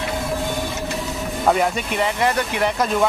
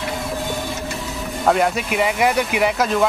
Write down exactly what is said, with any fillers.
अब यहाँ से किराए का है तो किराए का जुगाड़